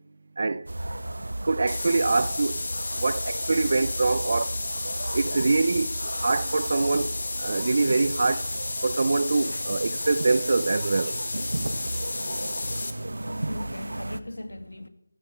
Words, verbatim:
and could actually ask you what actually went wrong, or it's really hard for someone, uh, really very hard for someone to uh, express themselves as well.